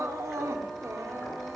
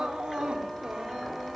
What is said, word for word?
(no speech)